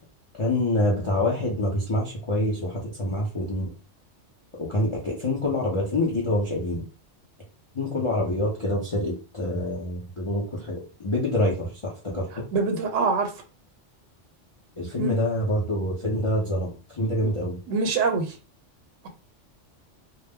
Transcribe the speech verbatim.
كان بتاع واحد ما بيسمعش كويس وحاطط سماعة في ودنه. وكان كان فيلم كله عربيات، فيلم جديد هو مش قديم. فيلم كله عربيات كده وسرقة آه، بنوك والحاجات. بيبي درايفر، صح افتكرته. بيبي اه عارفه. الفيلم مم. ده برضو، الفيلم ده اتظلم، الفيلم ده جامد قوي. مش قوي.